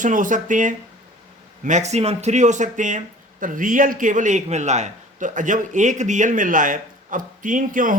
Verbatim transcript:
हो सकते हैं, मैक्सिमम थ्री हो सकते हैं, तो रियल केवल एक मिल रहा है। तो जब एक रियल मिल रहा है, अब तीन क्यों